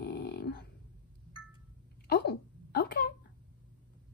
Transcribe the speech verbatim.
Oh, okay.